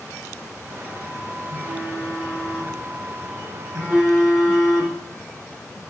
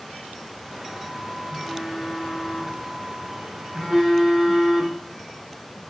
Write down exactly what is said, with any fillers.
(no speech)